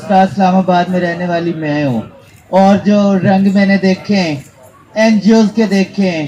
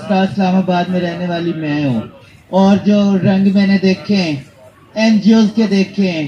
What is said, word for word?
इस्लामाबाद में रहने वाली मैं हूँ और जो रंग मैंने देखे एनजीओ के देखे